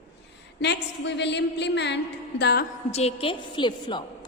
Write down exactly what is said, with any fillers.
Next we will implement the J K flip-flop.